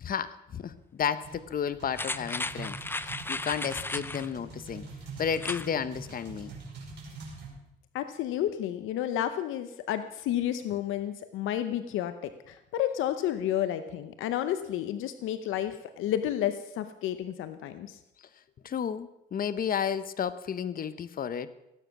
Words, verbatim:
Ha! That's the cruel part of having friends. You can't escape them noticing, but at least they understand me. Absolutely. You know, laughing is at serious moments might be chaotic, but it's also real, I think. And honestly, it just make life a little less suffocating sometimes. True, maybe I'll stop feeling guilty for it.